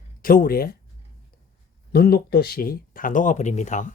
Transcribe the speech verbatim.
겨울에 눈 녹듯이 다 녹아버립니다.